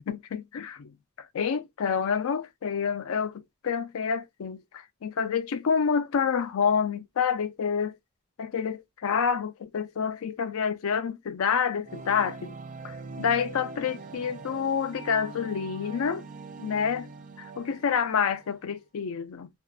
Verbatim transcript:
Então, eu não sei, eu, eu pensei assim, em fazer tipo um motorhome, sabe? Aqueles, aqueles carros que a pessoa fica viajando cidade a cidade. Daí só preciso de gasolina, né? O que será mais que eu preciso?